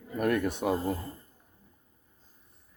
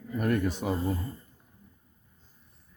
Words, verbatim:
Very good, Sabu.